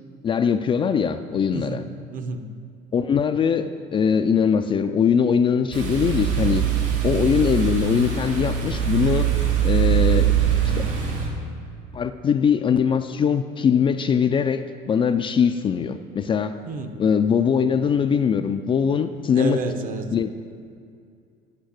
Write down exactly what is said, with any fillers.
yapıyorlar ya oyunlara. Onları e, inanılmaz seviyorum. Oyunu oynanın şekli değil, hani o oyun evreninde oyunu kendi yapmış, bunu e, işte farklı bir animasyon filme çevirerek bana bir şey sunuyor. Mesela e, WoW'u oynadın mı bilmiyorum. WoW'un sinematik evet, evet.